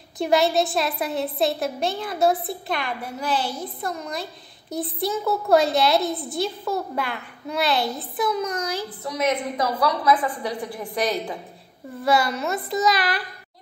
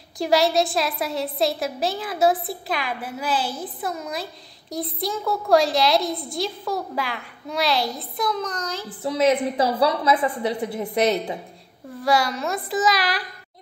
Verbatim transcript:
que vai deixar essa receita bem adocicada, não é isso, mãe? E cinco colheres de fubá, não é isso, mãe? Isso mesmo, então vamos começar essa delícia de receita? Vamos lá!